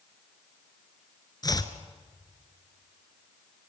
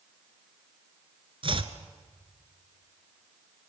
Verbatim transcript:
(no speech)